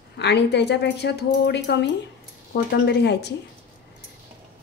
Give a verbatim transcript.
आणि त्याच्यापेक्षा थोडी कमी कोथिंबीर घ्यायची